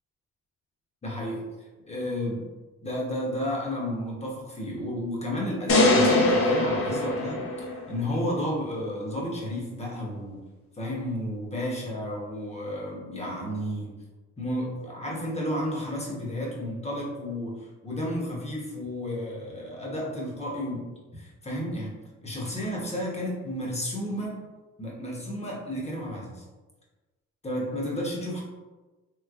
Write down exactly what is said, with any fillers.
ده حقيقي. آه، ده ده ده انا متفق فيه، و- وكمان الاداء بالنسبه لابراهيم عبد العزيز وقتها، ان هو ضاب- آه، ضابط شريف بقى، وفاهم وباشا، ويعني م- عارف انت اللي هو عنده حماسه بدايات ومنطلق، و- ودمه خفيف واداء تلقائي، و- فاهم يعني. الشخصيه نفسها كانت مرسومه م- مرسومه لكريم عبد العزيز. انت ما ما تقدرش تشوف